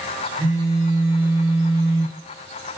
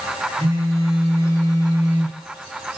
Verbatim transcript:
(no speech)